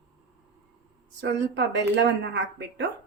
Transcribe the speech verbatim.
ಸ್ವಲ್ಪ ಬೆಲ್ಲವನ್ನು ಹಾಕಿಬಿಟ್ಟು